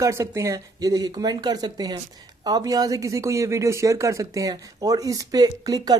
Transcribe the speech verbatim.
कर सकते हैं, ये देखिए कमेंट कर सकते हैं आप, यहाँ से किसी को ये वीडियो शेयर कर सकते हैं और इस पे क्लिक कर